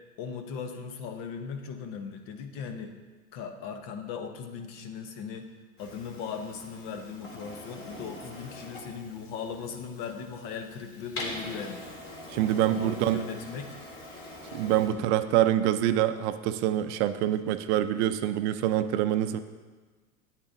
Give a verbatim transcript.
o motivasyonu sağlayabilmek çok önemli. Dedik ya hani ka- arkanda otuz bin kişinin seni adını bağırmasının verdiği motivasyon, bir de otuz bin kişinin seni yuhalamasının verdiği bu hayal kırıklığı da olur yani. Şimdi ben Onu buradan yönetmek ben bu taraftarın gazıyla hafta sonu şampiyonluk maçı var biliyorsun. Bugün son antrenmanınız